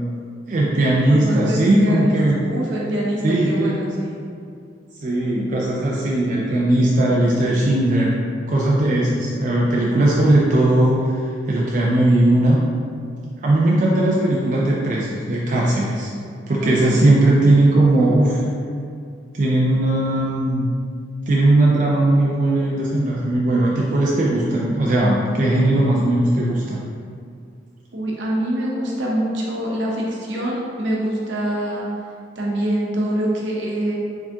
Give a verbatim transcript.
el pianista, Volverse sí, como pianista. que, Uf, el pianista, qué sí, bueno, sí. sí, cosas así, el pianista, la lista de Schindler, cosas de esas. Eh, películas sobre todo, el otro día me vi una. A mí me encantan las películas de presos, de cárceles, porque esas siempre tienen como, uf, tienen una, mm, tienen una trama muy buena y un desenlace muy bueno. ¿A ti cuáles te gustan? O sea, ¿qué género más o menos te gusta? Uy, a mí me gusta mucho la ficción, me gusta también todo lo que